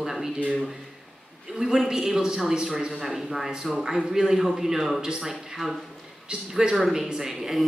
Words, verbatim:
that we do, we wouldn't be able to tell these stories without you guys. So I really hope you know just like how, just you guys are amazing. And